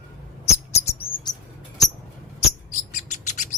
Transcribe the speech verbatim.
(no speech)